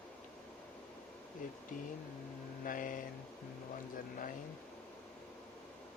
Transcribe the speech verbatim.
eighteen, nine, ones are nine,